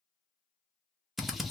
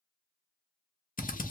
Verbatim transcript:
(no speech)